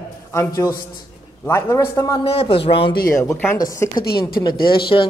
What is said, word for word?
I'm just, like the rest of my neighbours round here, we're kind of sick of the intimidation.